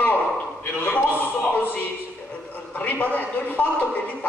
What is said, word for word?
torto, giusto così, ribadendo il fatto che l'Italia